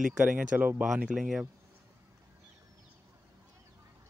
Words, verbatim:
Click करेंगे। चलो बाहर निकलेंगे अब।